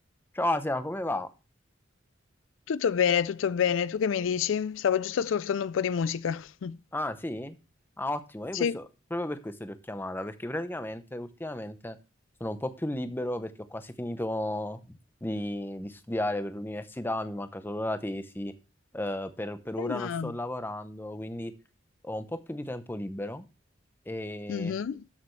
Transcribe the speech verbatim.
Ciao Asia, come va? Tutto bene, tutto bene. Tu che mi dici? Stavo giusto ascoltando un po' di musica. Ah, sì? Ah, ottimo. Io Sì. questo, proprio per questo ti ho chiamata, perché praticamente ultimamente sono un po' più libero perché ho quasi finito di, di studiare per l'università, mi manca solo la tesi, eh, per, per ora non Ah, sto lavorando, quindi ho un po' più di tempo libero e mhm.